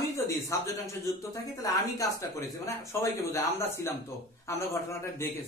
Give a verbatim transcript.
আমি যদি সাবজেক্ট অংশে যুক্ত থাকি তাহলে আমি কাজটা করেছি, মানে সবাইকে বোঝায় আমরা ছিলাম তো, আমরা ঘটনাটা দেখেছি।